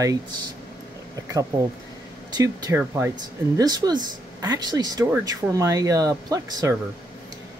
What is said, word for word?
lights, a couple two terabytes, and this was actually storage for my uh, Plex server.